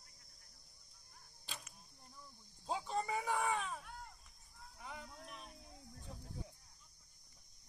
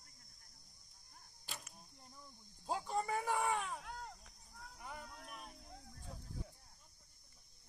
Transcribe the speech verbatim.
Pokok Mena.